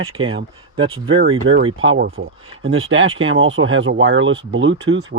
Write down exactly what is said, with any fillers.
dash cam that's very, very powerful. And this dash cam also has a wireless Bluetooth